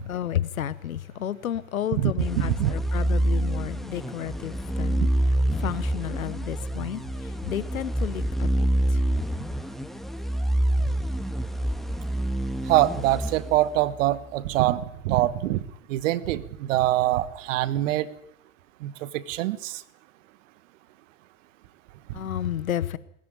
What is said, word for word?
Oh, exactly. Although, although my maps are probably more decorative than functional at this point, they tend to leak a bit. Huh, that's a part of the uh, chart thought, isn't it? The handmade imperfections. Um, definitely.